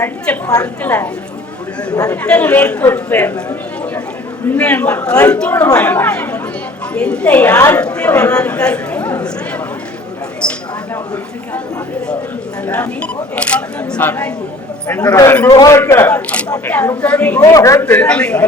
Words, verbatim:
அடிச்ச பறக்கல அத்தனை பேர் போட்டு போயிடணும். உண்மையை நம்ம கருத்தோடு வரலாம். எந்த யாருக்கே வராது கருத்து